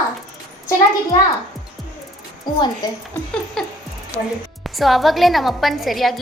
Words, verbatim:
ಚೆನ್ನಾಗಿದೆಯಾ? ಹ್ಞೂ ಅಂತೆ. ಸೊ ಆವಾಗಲೇ ನಮ್ಮ ಅಪ್ಪನ ಸರಿಯಾಗಿ